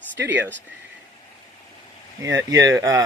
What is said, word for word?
Studios. Yeah, you, uh,